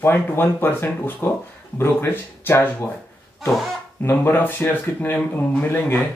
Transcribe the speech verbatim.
Point one percent उसको brokerage charge हुआ है। तो नंबर ऑफ शेयर्स कितने मिलेंगे,